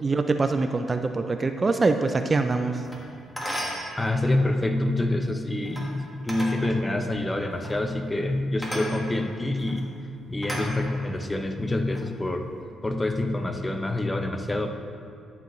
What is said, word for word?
Y yo te paso mi contacto por cualquier cosa y pues aquí andamos. Ah, estaría perfecto, muchas gracias. Y tú siempre me has ayudado demasiado, así que yo siempre confío en ti y, y en tus recomendaciones. Muchas gracias por, por toda esta información, me has ayudado demasiado.